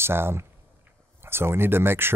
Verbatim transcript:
sound. So we need to make sure